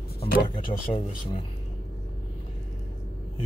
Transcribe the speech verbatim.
I'm back at your service, man.